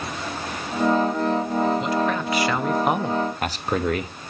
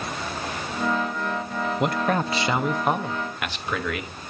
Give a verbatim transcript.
What craft shall we follow? Asked Gregory.